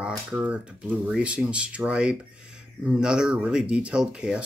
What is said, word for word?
rocker, the blue racing stripe, another really detailed cast.